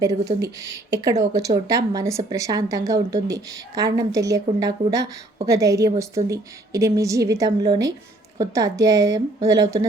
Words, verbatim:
పెరుగుతుంది. ఎక్కడో ఒక చోట మనసు ప్రశాంతంగా ఉంటుంది. కారణం తెలియకుండా కూడా ఒక ధైర్యం వస్తుంది. ఇది మీ జీవితంలోనే కొత్త అధ్యాయం మొదలవుతున్న